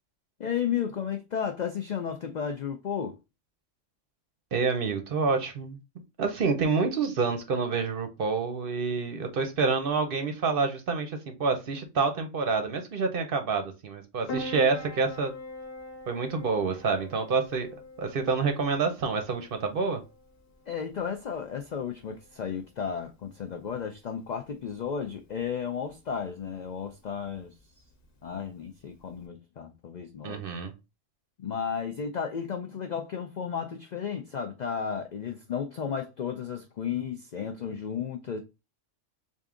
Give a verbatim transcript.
E aí, Mil, como é que tá? Tá assistindo a nova temporada de RuPaul? Ei, amigo, tô ótimo. Assim, tem muitos anos que eu não vejo RuPaul e eu tô esperando alguém me falar justamente assim, pô, assiste tal temporada, mesmo que já tenha acabado, assim, mas pô, assiste essa, que essa foi muito boa, sabe? Então eu tô acei- aceitando recomendação. Essa última tá boa? É, então essa, essa última que saiu, que tá acontecendo agora, acho que tá no quarto episódio, é um All Stars, né? É o All Stars. Ai, nem sei qual número que tá, talvez nove. Uhum. Mas ele tá, ele tá muito legal porque é um formato diferente, sabe? Tá, eles não são mais todas as queens, entram juntas.